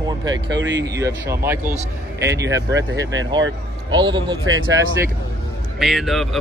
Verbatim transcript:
Horn Pet Cody, you have Shawn Michaels, and you have Bret the Hitman Hart. All of them look fantastic. And uh,